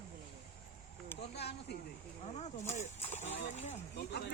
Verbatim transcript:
তোমরা আনো ঠিক আছে না তোমরা